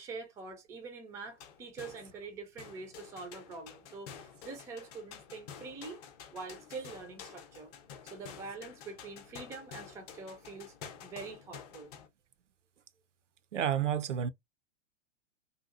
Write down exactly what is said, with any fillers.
share thoughts. Even in math, teachers encourage different ways to solve a problem. So this helps students think freely while still learning structure. So the balance between freedom and structure feels very thoughtful. Yeah, I'm also one.